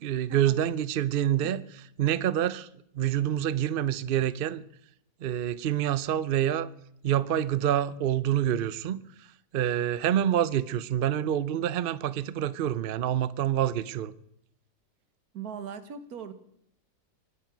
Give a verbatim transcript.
e, gözden geçirdiğinde ne kadar vücudumuza girmemesi gereken e, kimyasal veya yapay gıda olduğunu görüyorsun. E, hemen vazgeçiyorsun. Ben öyle olduğunda hemen paketi bırakıyorum, yani almaktan vazgeçiyorum. Vallahi çok doğru